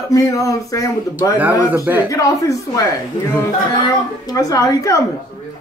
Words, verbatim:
Me, you know what I'm saying, with the button that up. Was the bet. Get off his swag. You know what I'm saying? That's how he coming.